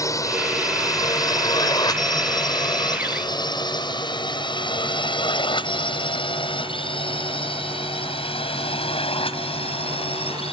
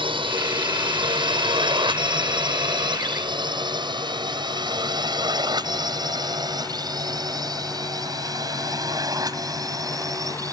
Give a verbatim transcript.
(no speech)